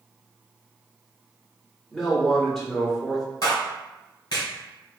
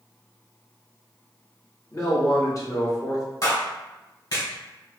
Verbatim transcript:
Nell wanted to know a fourth